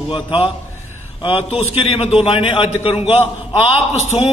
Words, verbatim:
हुआ था। तो उसके लिए मैं दो लाइनें अर्ज करूंगा। आप